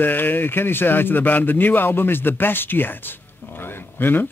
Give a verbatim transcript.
Uh, Kenny say hi to the band. The new album is the best yet. Oh. You know?